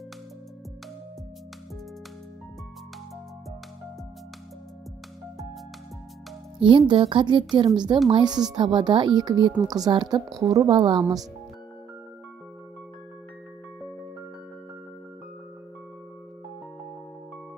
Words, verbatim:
Енді котлеттерімізді майсыз табада екі бетін қызартып қуырып аламыз.